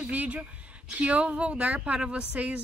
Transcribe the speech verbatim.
vídeo que eu vou dar para vocês